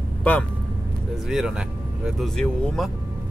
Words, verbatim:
Pam! Vocês viram, né? Reduziu uma.